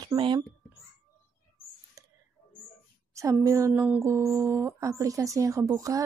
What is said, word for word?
map. Sambil nunggu aplikasinya kebuka,